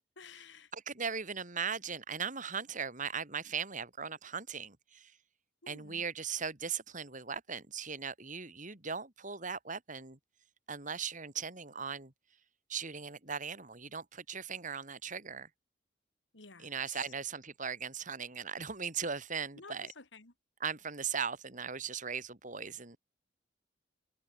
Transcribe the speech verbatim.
I could never even imagine and I'm a hunter, my I my family, I've grown up hunting, and we are just so disciplined with weapons, you know, you you don't pull that weapon unless you're intending on shooting an that animal, you don't put your finger on that trigger. You know, as I Yes. know some people are against hunting, and I don't mean to offend, No, but it's okay. I'm from the South, and I was just raised with boys, and